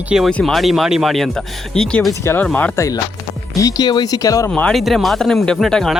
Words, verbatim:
K Y C ಮಾಡಿ ಮಾಡಿ ಮಾಡಿ ಅಂತ. ಈ ಕೆ ವೈ ಸಿ ಕೆಲವರು ಮಾಡ್ತಾ ಇಲ್ಲ. ಈ ಕೆ ವೈ ಸಿ ಕೆಲವರು ಮಾಡಿದರೆ ಮಾತ್ರ ನಿಮ್ಗೆ ಡೆಫಿನೆಟಾಗಿ ಹಣ